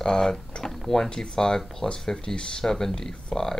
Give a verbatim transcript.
Uh, twenty-five plus fifty, seventy-five.